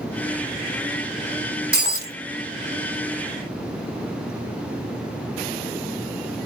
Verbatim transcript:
(no speech)